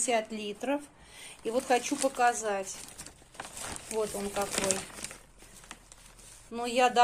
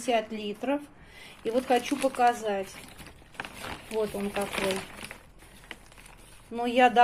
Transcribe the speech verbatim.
пятьдесят литров. И вот хочу показать. Вот он какой. Но я